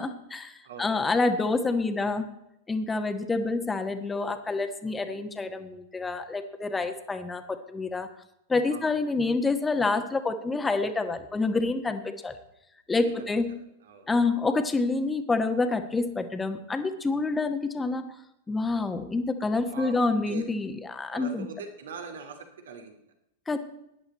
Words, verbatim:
ఆ! అవును. అలా దోస మీద ఇంకా వెజిటబుల్ సాలడ్‌లో ఆ కలర్స్‌ని అరేంజ్ చేయడం నీట్‌గా, లేకపోతే రైస్ పైన కొత్తిమీర. ఆ! ప్రతిసారి నేనేం చేసినా లాస్ట్‌లో కొత్తిమీర హైలైట్ అవ్వాలి. కొంచెం గ్రీన్ కనిపించాలి. లేకపోతే కనిపించాలి. అవును. ఆ! ఒక చిల్లీని పొడవుగా కట్ చేసి పెట్టడం. అంటే చూడడానికి చాలా వావ్! ఇంత వావ్! కలర్‌ఫుల్‌గా ఓకే. ఉందేంటి కలర్‌ఫుల్‌గా అనిపించాలి. ఉంటే తినాలనే ఆసక్తి కలిగించాలి. ఖ